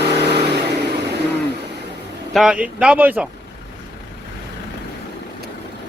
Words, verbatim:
음. 자, 나와보이소.